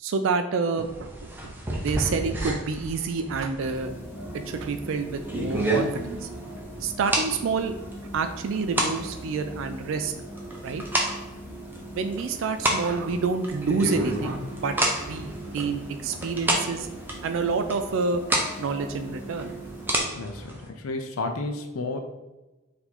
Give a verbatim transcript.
so that uh, the selling could be easy and uh, it should be filled with more confidence. Starting small actually removes fear and risk, right? When we start small, we don't lose anything, but we gain experiences and a lot of uh, knowledge in return. Yes, actually, starting small